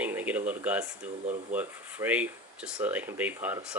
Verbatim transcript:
They get a lot of guys to do a lot of work for free just so they can be part of something.